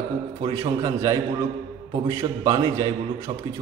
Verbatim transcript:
পরিসংখ্যান যাই বলুক, ভবিষ্যৎবাণী যাই বলুক, সব কিছু